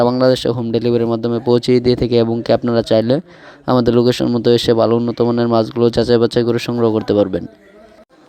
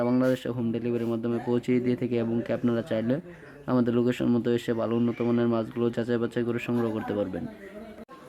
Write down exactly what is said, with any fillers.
বাংলাদেশে হোম ডেলিভারির মাধ্যমে পৌঁছে দিয়ে থেকে এবং কি আপনারা চাইলে আমাদের লোকেশন মতো এসে ভালো উন্নত মানের মাছগুলো যাচাই বাছাই করে সংগ্রহ করতে পারবেন।